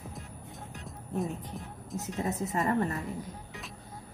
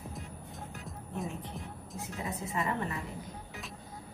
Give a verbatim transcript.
ये देखिए, इसी तरह से सारा बना लेंगे।